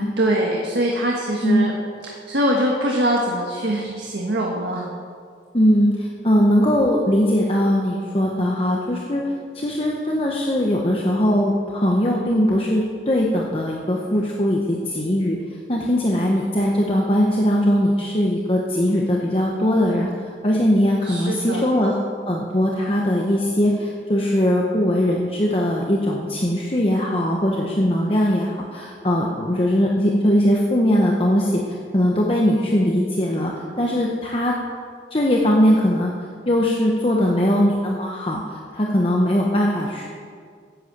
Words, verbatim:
对，所以它其实嗯。所以我就不知道怎么去形容了。嗯，呃，能够理解到你说的哈，就是其实真的是有的时候，朋友并不是对等的一个付出以及给予。那听起来你在这段关系当中，你是一个给予的比较多的人，而且你也可能是的。吸收了很多他的一些就是不为人知的一种情绪也好，或者是能量也好，呃，就是一就一些负面的东西，可能都被你去理解了。但是他这一方面可能又是做得没有你那么好，他可能没有办法去